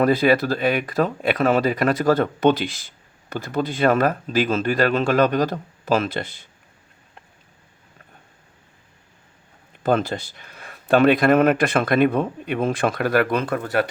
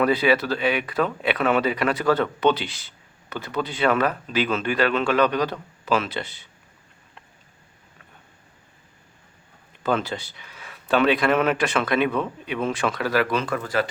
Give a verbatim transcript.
আমাদের সে এত এক তো এখন আমাদের এখানে আছে কত পঁচিশ, পঁচিশে আমরা দ্বিগুণ দুই দ্বারা গুণ করলে হবে কত পঞ্চাশ, পঞ্চাশ। তো আমরা এখানে এমন একটা সংখ্যা নিব এবং সংখ্যাটা দ্বারা গুণ করবো যাতে